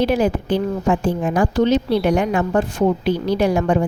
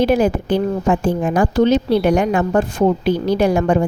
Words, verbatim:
நீடல் எதற்குன்னு பார்த்தீங்கன்னா tulip நீடலை number fourteen நீடல் number வந்து